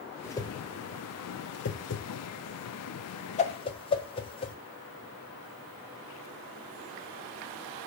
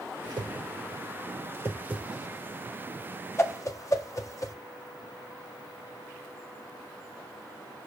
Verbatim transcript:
(no speech)